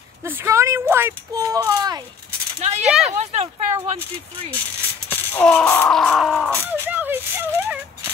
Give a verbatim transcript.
The scrawny white boy! Not yet, yes. That was the fair one, two, three. Oh, oh no, he's still here!